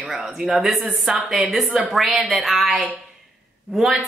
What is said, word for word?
Rose. You know, this is something, this is a brand that I want